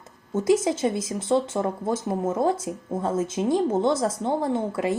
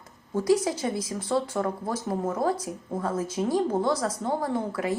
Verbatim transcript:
У тисяча вісімсот сорок восьмому році у Галичині було засновано Українське